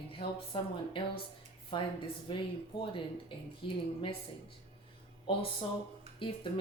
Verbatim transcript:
and help someone else find this very important and healing message. Also, if the